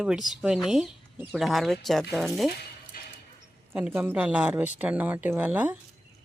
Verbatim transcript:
విడిచిపోయి ఇప్పుడు హార్వెస్ట్ చేద్దామండి. కనకాంబరాల హార్వెస్ట్ అన్నమాట ఇవాళ.